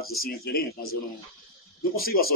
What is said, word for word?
assim, é diferente, mas eu não, não consigo associar.